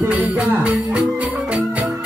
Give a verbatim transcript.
Tiga.